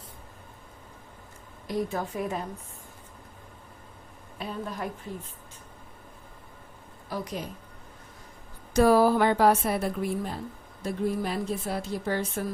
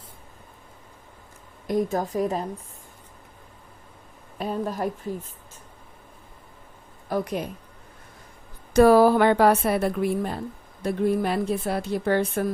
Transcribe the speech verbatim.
Eight of Adams and the High Priest. Okay, तो हमारे पास है the green man. The green man के साथ ये पर्सन